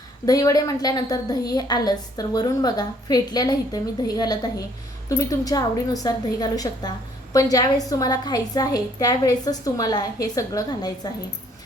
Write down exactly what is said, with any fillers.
दहीवडे म्हटल्यानंतर दही आलंच, तर वरून बघा फेटलेलं इथं मी दही घालत आहे. तुम्ही तुमच्या आवडीनुसार दही घालू शकता, पण ज्यावेळेस तुम्हाला खायचं आहे त्यावेळेसच तुम्हाला हे सगळं घालायचं आहे.